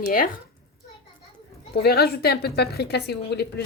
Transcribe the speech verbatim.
Vous pouvez rajouter un peu de paprika si vous voulez plus